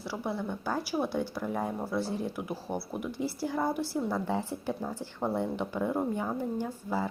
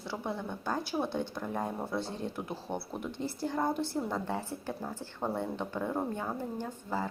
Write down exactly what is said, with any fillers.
Зробили ми печиво та відправляємо в розігріту духовку до двохсот градусів на десять-п'ятнадцять хвилин до прирум'янення зверху.